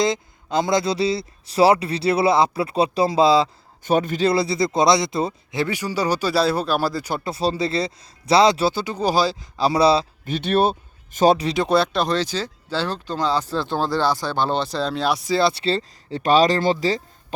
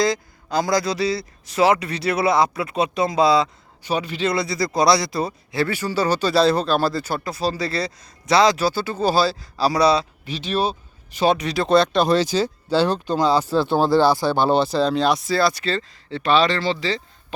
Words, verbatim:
আমরা যদি শর্ট ভিডিওগুলো আপলোড করতাম বা শর্ট ভিডিওগুলো যদি করা যেত হেভি সুন্দর হতো। যাই হোক, আমাদের ছোট্ট ফোন থেকে যা যতটুকু হয় আমরা ভিডিও শর্ট ভিডিও কয়েকটা হয়েছে। যাই হোক, তোমরা আসলে তোমাদের আশায় ভালোবাসায় আমি আসছি আজকের এই পাহাড়ের মধ্যে।